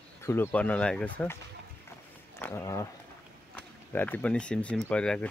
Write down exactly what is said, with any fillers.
ठुलो पर्न लागेको छ। राति पनि सिमसिम परिरहेको